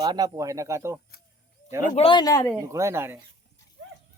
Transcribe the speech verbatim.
બહાર ના પોહાય નકા તો લુગડોય ના રે લુગડોય ના રે